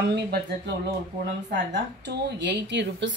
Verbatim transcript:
கம்மி பட்ஜெட்ல உள்ள ஒரு பூனம் சாரி தான். Two eighty rupees